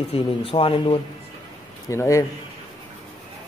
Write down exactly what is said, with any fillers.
thì mình xoa lên luôn thì nó êm.